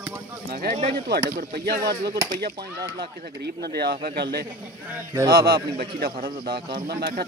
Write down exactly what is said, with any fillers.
मैं कहा एडा जो तुहाडे कोल रुपया वध कोई रुपया पाँच दस लाख किसी गरीब ने दिया है गल आ अपनी बच्ची का फर्ज अदा करना। मैं कहा